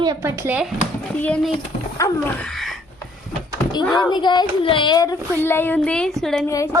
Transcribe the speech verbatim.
చెప్పట్లే ఇవన్నీ అమ్మ ఇదేంది గైస్, ఇంకా ఎయిర్ ఫుల్ అయి ఉంది చూడండి గైస్.